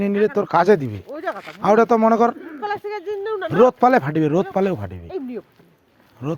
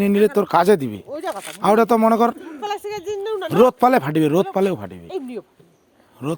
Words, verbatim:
নিলে তোর কাজে দিবি আর ওটা তো মনে কর রোদ পালে ফাটিবে রোদ পালেও ফাটিবে রোদ